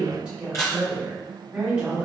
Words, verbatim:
to go further. Very jolly.